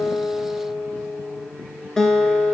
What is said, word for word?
(no speech)